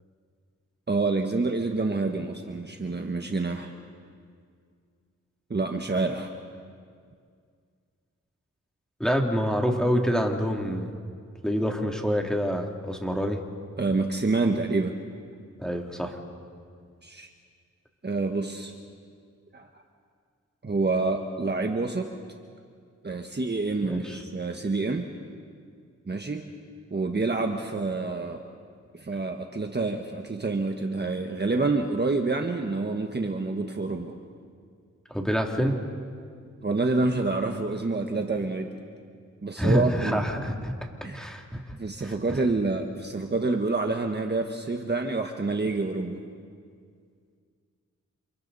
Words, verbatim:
اه الكسندر ايزك ده مهاجم اصلا، مش مد... مش جناح. لا مش عارف. لاعب معروف قوي كده عندهم، تلاقيه ضخم شوية كده، أسمراني. آه ماكسيمان تقريبا. أيوة صح. آه بص، هو لعيب وسط، سي اي ام ماشي. مش سي دي ام. ماشي. وبيلعب في في اتلتا في اتلتا يونايتد، هي- غالبا قريب يعني ان هو ممكن يبقى موجود في اوروبا. هو بيلعب فين؟ هو النادي ده مش هتعرفه، اسمه اتلتا يونايتد. بس هو في ال- في الصفقات ال- في الصفقات اللي بيقولوا عليها ان هي جايه في الصيف ده، يعني هو احتمال يجي اوروبا.